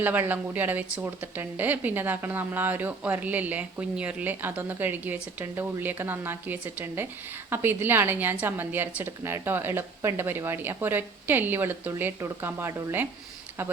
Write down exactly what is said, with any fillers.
ഉള്ള വെള്ളം കൂടി അവിടെ വെച്ച് കൊടുത്തിട്ടുണ്ട്. പിന്നെ ഇതാക്കണം നമ്മൾ ആ ഒരു ഉരലില്ലേ, കുഞ്ഞുരൽ, അതൊന്ന് കഴുകി വെച്ചിട്ടുണ്ട്. ഉള്ളിയൊക്കെ നന്നാക്കി വെച്ചിട്ടുണ്ട്. അപ്പോൾ ഇതിലാണ് ഞാൻ ചമ്മന്തി അരച്ചെടുക്കുന്നത് കേട്ടോ. എളുപ്പമുണ്ട് പരിപാടി. അപ്പോൾ ഒരൊറ്റ അല്ലി വെളുത്തുള്ളി ഇട്ട് കൊടുക്കാൻ പാടുള്ളേ. അപ്പോൾ